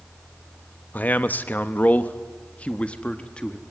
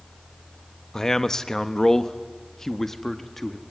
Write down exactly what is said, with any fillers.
I am a scoundrel, he whispered to